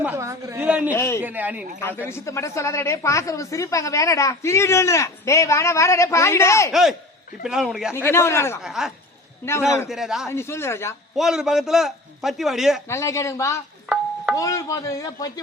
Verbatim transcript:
அந்த விஷயத்த மட்டும் சொல்லாதடா, பாக்குறவங்க சிரிப்பாங்க. வேணடா டேய், வேணா வேணா பாருடே. இப்ப என்ன உனக்கு என்ன ஒரு தெரியாதா? நீ சொல்லு ராஜா. போலூர் பக்கத்துல பத்திவாடி. நல்லா கேளுங்கப்பா. போலூர் பக்கத்துல பத்தி